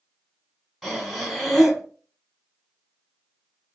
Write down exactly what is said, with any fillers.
(no speech)